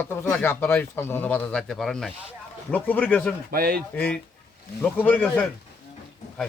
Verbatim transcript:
সাত বছর আগে আপনারা এই সন্দেহ বাজার যাইতে পারেন নাই, লক্ষ্যপুরে গেছেন, এই লক্ষ্যপুরে গেছেন।